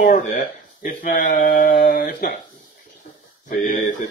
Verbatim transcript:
Or if uh, if not, c'est